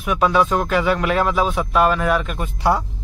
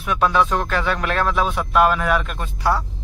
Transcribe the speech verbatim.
उसमें पंद्रह सौ को कैशबैक मिलेगा, मतलब वो सत्तावन हजार का कुछ था।